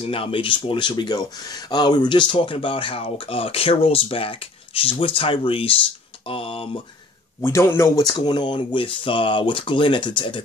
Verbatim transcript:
Now, major spoilers, here we go. Uh, we were just talking about how uh, Carol's back. She's with Tyrese. Um, we don't know what's going on with uh, with Glenn at the, at the